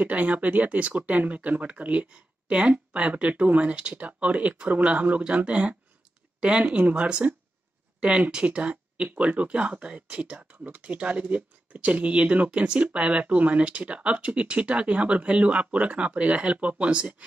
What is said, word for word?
Theta यहाँ पे दिया तो इसको टेन में कन्वर्ट कर लिए, टेन पाई बटे टू माइनस थीटा। और एक फॉर्मूला हम लोग जानते हैं, tan inverse tan theta equal to क्या होता है थीटा, तो हम लोग थीटा लिख दिए। तो चलिए ये दोनों cancel, pi by two minus theta. अब चूंकि थीटा के यहाँ पर वैल्यू आपको रखना पड़ेगा हेल्प ऑफ वन से,